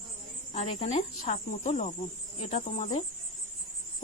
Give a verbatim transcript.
আর এখানে স্বাদ মতো লবণ। এটা তোমাদের